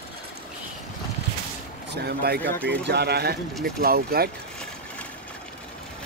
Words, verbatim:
Sam भाई का page जा रहा है निकलाऊ कट।